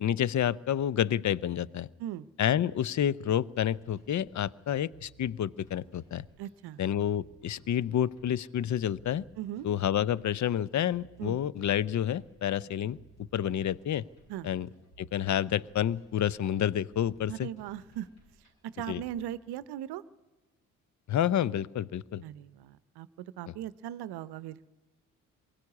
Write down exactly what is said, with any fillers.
नीचे से आपका वो गद्दी टाइप बन जाता है हुँ, एंड उससे एक रोप कनेक्ट होके आपका एक स्पीड बोट पे कनेक्ट होता है। अच्छा। देन वो स्पीड बोट फुल स्पीड से चलता है, हुँ, हुँ, तो हवा का प्रेशर मिलता है एंड हुँ, वो ग्लाइड जो है पैरासेलिंग ऊपर बनी रहती है हाँ। And you can have that fun पूरा समुंदर देखो ऊपर से। अरे वाह! अच्छा जी। आपने एन्जॉय किया था फिर वो? हाँ, हाँ, बिल्कुल, बिल्कुल। अरे वाह! आपको तो काफ़ी अच्छा लगा होगा फिर?